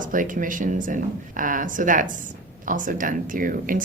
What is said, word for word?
cosplay commissions, and uh, so that's also done through Instagram.